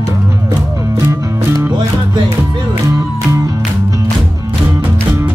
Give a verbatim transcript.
Boy, my thing, feeling.